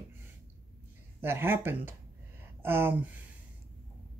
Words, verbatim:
that happened. Um,